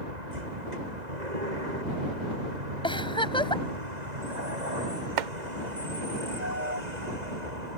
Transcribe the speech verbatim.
(no speech)